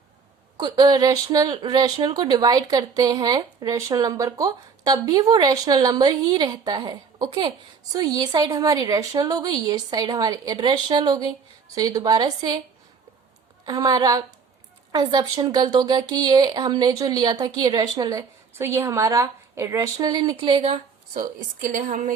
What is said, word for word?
Rational rational को divide करते हैं, रेशनल नंबर को, तब भी वो रेशनल नंबर ही रहता है। ओके, सो ये साइड हमारी रेशनल हो गई, ये साइड हमारी इर्रेशनल हो गई। सो ये दोबारा से हमारा अजम्पशन गलत हो गया कि ये हमने जो लिया था कि ये रेशनल है, सो ये हमारा इर्रेशनल ही निकलेगा। सो इसके लिए हम